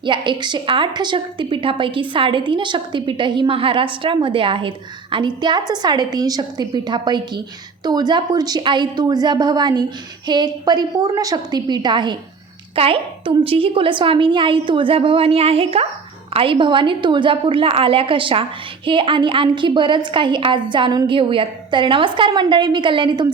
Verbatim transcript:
या एकशे आठ शक्तिपीठापैकी साडेतीन शक्तिपीठं ही महाराष्ट्रामध्ये आहेत आणि त्याच साडेतीन शक्तिपीठापैकी तुळजापूरची आई तुळजाभवानी हे एक परिपूर्ण शक्तिपीठ आहे. काय तुमचीही कुलस्वामिनी आई तुळजाभवानी आहे का? आई भवानी तुळजापूरला आल्या कशा हे आणि आणखी बरंच काही आज जाणून घेऊयात. तर नमस्कार मंडळी, मी कल्याणी तुमचं